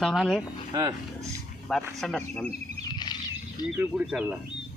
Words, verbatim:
जाऊन आले. हां बात संडास झालं. इकडे कुठे चालला?